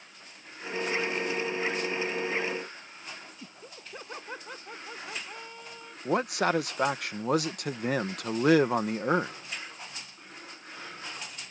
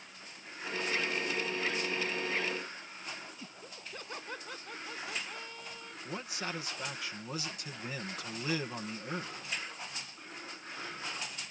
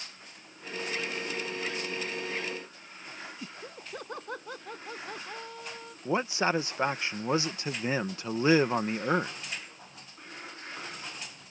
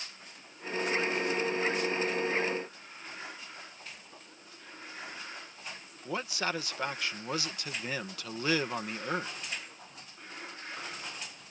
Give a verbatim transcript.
What satisfaction was it to them to live on the earth?